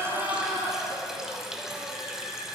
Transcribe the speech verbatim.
(no speech)